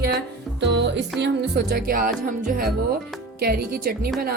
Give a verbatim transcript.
है, तो इसलिए हमने सोचा कि आज हम जो है वो कैरी की चटनी बना